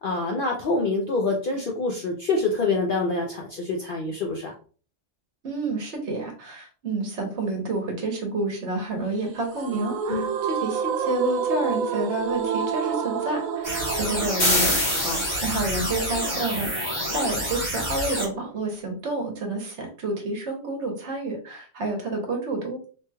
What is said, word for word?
啊，那透明度和真实故事确实特别能让大家参持续参与，是不是啊？嗯，是的呀。嗯，像透明度和真实故事呢，很容易引发共鸣，具体细节呢，就让人觉得问题真实存在，这就很有意思。那还有研究发现呢，像有支持安利的网络行动，就能显著提升公众参与，还有它的关注度。